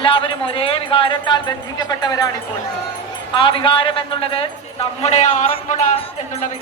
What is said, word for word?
എല്ലാവരും ഒരേ വികാരത്താൽ ബന്ധിക്കപ്പെട്ടവരാണിപ്പോൾ. ആ വികാരം എന്നുള്ളത് നമ്മുടെ ആറന്മുള എന്നുള്ള